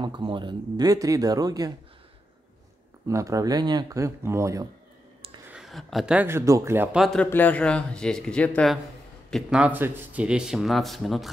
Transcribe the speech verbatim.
к морю. Две-три дороги направления к морю. А также до Клеопатры пляжа здесь где-то пятнадцать-семнадцать минут